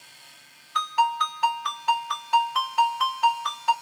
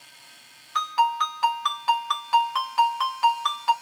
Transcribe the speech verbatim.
(no speech)